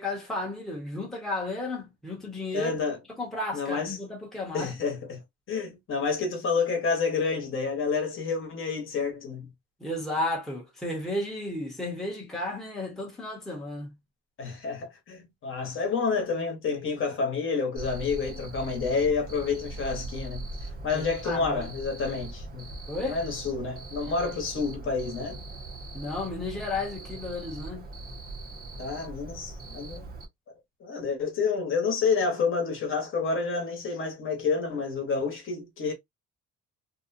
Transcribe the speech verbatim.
casa de família, junta a galera, junta o É, dinheiro, ainda, pra comprar as ainda carnes e mais. botar pra queimar. Ainda mais que tu falou que a casa é grande, daí a galera se reúne aí, de certo, né? Exato. Cerveja e, cerveja e carne é todo final de semana. Nossa, é bom, né? Também um tempinho com a família ou com os amigos aí, trocar uma ideia e aproveita um churrasquinho, né? Mas onde é que tu mora, Exatamente. exatamente? Não é Oi? no sul, né? Não mora pro sul do país, né? Não, Minas Gerais aqui, Belo Horizonte. Tá, Minas. Ah, deve ter um. Eu não sei, né? A fama do churrasco agora eu já nem sei mais como é que anda, mas o gaúcho que, que